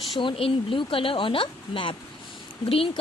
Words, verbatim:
shown in blue color on a map. Green